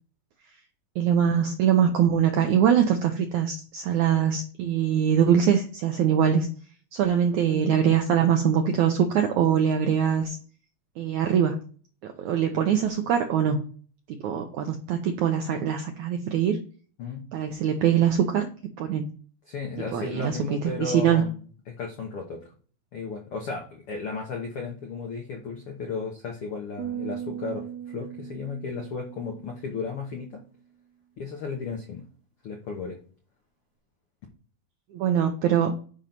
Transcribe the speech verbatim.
Es lo más, es lo más común acá. Igual las tortas fritas saladas y dulces se hacen iguales. Solamente le agregas a la masa un poquito de azúcar o le agregas eh, arriba. O, o le pones azúcar o no. Tipo, cuando está tipo la, sa- la sacás de freír, ¿Mm? para que se le pegue el azúcar, le ponen Sí, es tipo así, ahí el lo mismo, azuquita. Y si no, no. pero es calzón roto. Es igual. O sea, eh, la masa es diferente, como te dije, es dulce, pero se hace igual la, el azúcar flor que se llama, que el azúcar es como más triturada, más finita, y esa se le tira encima, se le espolvorea. Bueno, pero